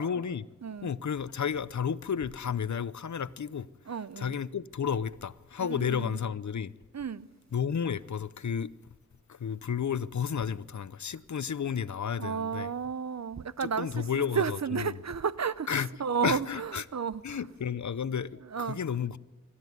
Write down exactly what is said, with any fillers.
롤이 응. 어, 그래서 자기가 다 로프를 다 매달고 카메라 끼고 어, 자기는 꼭 돌아오겠다 하고 응. 내려가는 사람들이 응. 너무 예뻐서 그, 그 블루홀에서 벗어나질 못하는 거야. 십 분, 십오 분 뒤에 나와야 되는데 어, 약간 조금 더 보려고 해서 좀 어, 어. 그런 거. 아 근데 어. 그게 너무